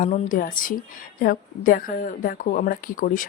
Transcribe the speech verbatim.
আনন্দে আছি। যাই হোক দেখা দেখো আমরা কি করি।